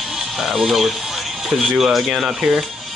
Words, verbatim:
Uh, we'll go with Kazua again up here.